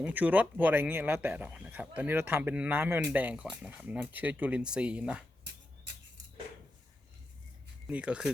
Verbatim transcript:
ผงชูรสพวกอะไรเงี้ยแล้วแต่เรานะครับตอนนี้เราทำเป็นน้ำให้มันแดงก่อนนะครับน้ำเชื้อจุลินทรีย์นะนี่ก็คือ